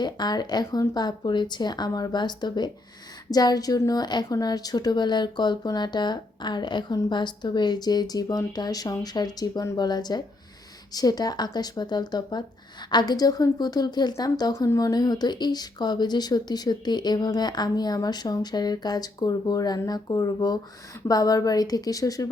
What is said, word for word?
আর এখন পা পড়েছে আমার বাস্তবে, যার জন্য এখন আর ছোটোবেলার কল্পনাটা আর এখন বাস্তবের যে জীবনটা সংসার জীবন বলা যায় সেটা আকাশ পাতাল তফাৎ। আগে যখন পুতুল খেলতাম তখন মনে হতো ইস কবে যে সত্যি সত্যি এভাবে আমি আমার সংসারের কাজ করব, রান্না করব, বাবার বাড়ি থেকে শ্বশুর